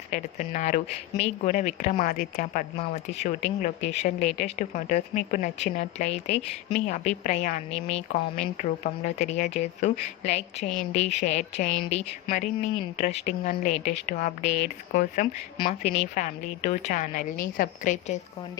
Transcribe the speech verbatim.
పెడుతున్నారు. మీకు కూడా Vikramaditya Padmavati shooting location latest photos మీకు నచ్చినట్లయితే మీ అభిప్రాయాన్ని మీ కామెంట్ రూపంలో తెలియజేస్తూ లైక్ చేయండి, షేర్ చేయండి. మరిన్ని ఇంట్రెస్టింగ్ అండ్ లేటెస్ట్ అప్డేట్స్ కోసం మా సినీ ఫ్యామిలీ టూ ఛానల్ని సబ్స్క్రైబ్ చేసుకోండి.